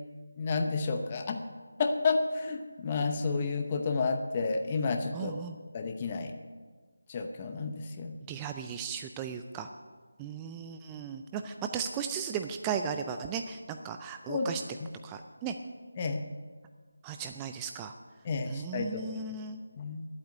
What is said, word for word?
なんでしょうか。まあそういうこともあって、今はちょっとおうおう。ができない状況なんですよ。リハビリ中というか。うーん。ままた少しずつでも機会があればね、なんか動かしていそうです。くとかね。ええ、あ、じゃないですか。ええ、うしたいと思いますーん。ね。